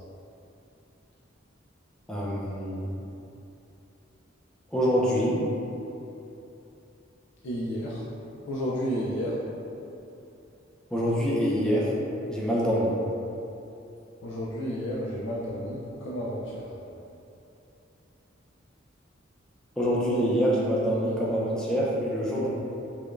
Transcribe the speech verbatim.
Euh, aujourd'hui, Et hier. Aujourd'hui et hier. aujourd'hui et hier, j'ai mal dormi. Aujourd'hui et hier, j'ai mal dormi, comme avant-hier. Aujourd'hui et hier, j'ai mal dormi comme avant-hier et le jour